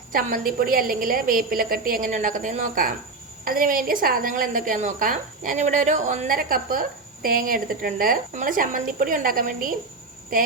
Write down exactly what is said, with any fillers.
ചമ്മന്തിപ്പൊടി അല്ലെങ്കിൽ വേപ്പിലക്കട്ടി എങ്ങനെ ഉണ്ടാക്കുന്നതെന്ന് നോക്കാം. അതിന് വേണ്ടിയ സാധനങ്ങൾ എന്തൊക്കെയാണെന്ന് നോക്കാം. ഞാനിവിടെ ഒരു ഒന്നര കപ്പ് തേങ്ങ എടുത്തിട്ടുണ്ട്. നമ്മൾ ചമ്മന്തിപ്പൊടി ഉണ്ടാക്കാൻ വേണ്ടി